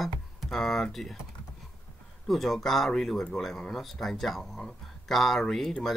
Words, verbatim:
à thì tôi cho car array luôn rồi lại mà nó style chảo car array thì mà